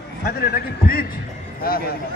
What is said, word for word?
এটা কি ফ্রিজ? হ্যাঁ।